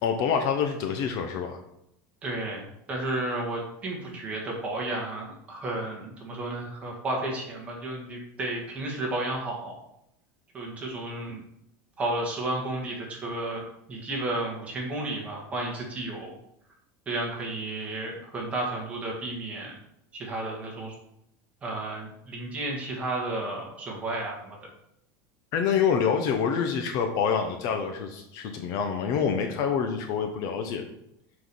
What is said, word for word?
哦，宝马叉都是德系车是吧？对，但是我并不觉得保养很，怎么说呢，很花费钱吧，就你得平时保养好，就这种跑了十万公里的车，你基本五千公里吧，换一次机油，这样可以很大程度的避免其他的那种呃零件其他的损坏呀、什么的。哎，那你有了解过日系车保养的价格是是怎么样的吗？因为我没开过日系车，我也不了解。